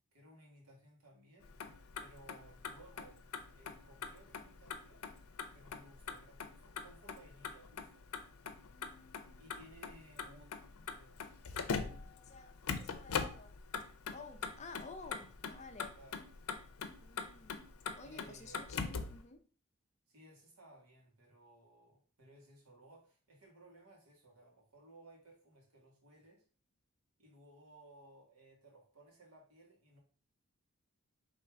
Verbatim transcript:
que era una imitación también, pero luego eh, cogí otra imitación que no me gustó, que son por vainilla y tiene oh, ah, oh, vale. Oye, pues eso sí. Uh-huh. Sí, ese estaba bien, pero, pero es eso. Luego, es que el problema es eso, que a lo mejor luego hay perfumes que los hueles y luego eh, te los pones en la piel y no